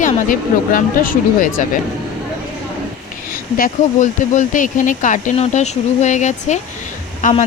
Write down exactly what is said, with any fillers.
আমাদের প্রোগ্রামটা শুরু হয়ে যাবে। দেখো বলতে বলতে এখানে কার্টেন ওঠা শুরু হয়ে গেছে।